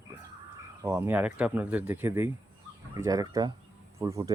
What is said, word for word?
ও আমি আরেকটা আপনাদের দেখে দিই, এই যে আরেকটা ফুল ফুটে